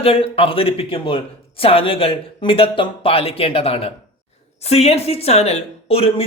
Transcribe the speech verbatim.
അവതരിപ്പിക്കുമ്പോൾ ചാനലുകൾ മിതത്വം പാലിക്കേണ്ടതാണ്. സി എൻ സി ചാനൽ ഒരു